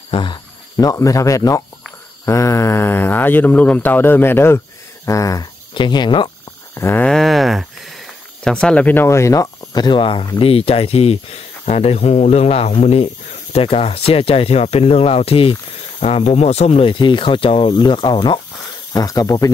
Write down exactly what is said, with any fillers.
อ่าเนาะแม่ทัพแพทย์เนาะอ่าอายืนน้ำลูกน้ำเต่าเด้อแม่เด้ออ่าแข็งแห้งเนาะอ่าจังสั้นแล้วพี่น้องเอ้ยเนาะก็ถือว่าดีใจที่อ่าได้ฮู้เรื่องราวมื้อนี้แต่ก็เสียใจที่ว่าเป็นเรื่องราวที่อ่าบ่เหมาะสมเลยที่เขาเจ้าเลือกเอาเนาะอ่าก็บ่เป็น